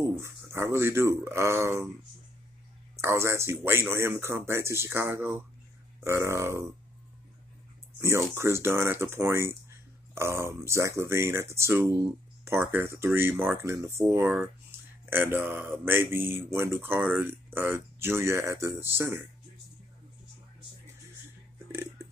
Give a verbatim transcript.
I really do. Um, I was actually waiting on him to come back to Chicago. But, uh, you know, Chris Dunn at the point, um, Zach LaVine at the two, Parker at the three, Markkanen in the four, and uh, maybe Wendell Carter uh, Junior at the center.